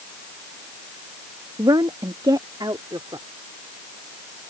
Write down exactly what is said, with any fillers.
Run and get out your book.